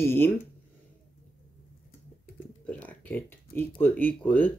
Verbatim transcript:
bracket equal equal